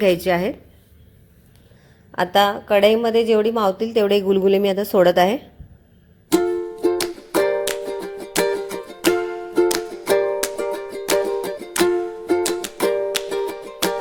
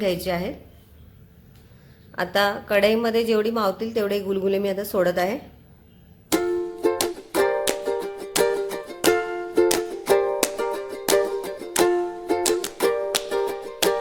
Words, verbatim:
घ्यायचे आहेत। आता कढईमध्ये जेवढी मावतील तेवढे गुलगुले मी आता सोडत आहे।